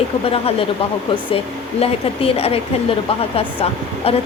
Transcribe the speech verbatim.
Ikaw ba nakalarubaho ko si lahikatin aray kalarabaha kasa.